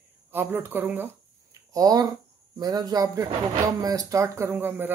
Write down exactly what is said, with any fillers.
upload करूँगा और मेरा जो अपडेट प्रोग्राम मैं स्टार्ट करूँगा मेरा